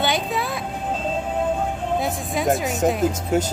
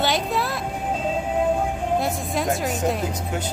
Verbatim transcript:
Like that? That's a sensory like thing.